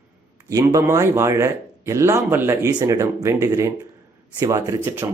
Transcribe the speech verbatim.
இன்பமாய் வாழ எல்லாம் வல்ல ஈசனிடம் வேண்டுகிறேன். சிவா. திருச்சிற்றம்பலம்.